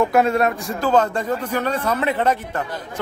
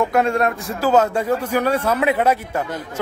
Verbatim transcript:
ਲੋਕਾਂ ਦੇ ਦਿਲਾਂ ਵਿੱਚ ਸਿੱਧੂ ਵੱਸਦਾ ਸੀ, ਉਹ ਤੁਸੀਂ ਉਹਨਾਂ ਦੇ ਸਾਹਮਣੇ ਖੜਾ ਕੀਤਾ।